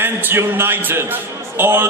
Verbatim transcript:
and united all